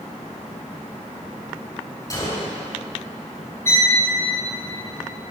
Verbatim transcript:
(no speech)